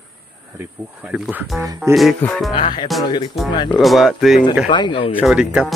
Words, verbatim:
Ripuh. Ripuh. Iya, ah, itu lagi ripuh man. Coba ting. Coba dikat.